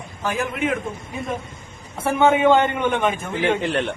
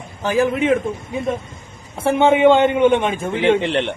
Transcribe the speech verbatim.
അയാൾ വീഡിയോ എടുത്തു. ഇനി എന്താ അസന്മാർഗീയ കാര്യങ്ങൾ വല്ലതും കാണിച്ചോ? ഇല്ല.